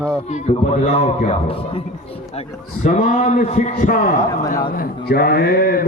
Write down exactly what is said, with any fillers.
तो बदलाव क्या होगा? समान शिक्षा चाहे